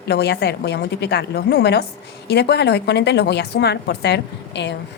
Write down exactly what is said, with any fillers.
lo voy a hacer, voy a multiplicar los números y después a los exponentes los voy a sumar por ser eh,